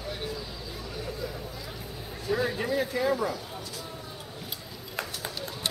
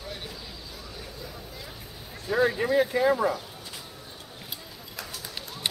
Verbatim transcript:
Jerry, give me a camera.